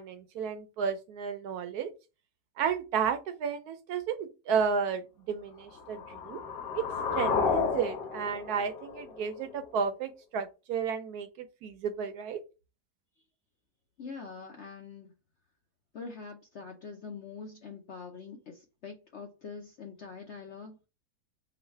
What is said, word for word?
financial and personal knowledge. And that awareness doesn't uh, diminish the dream, it strengthens it. And I think it gives it a perfect structure and make it feasible, right? Yeah, and perhaps that is the most empowering aspect of this entire dialogue.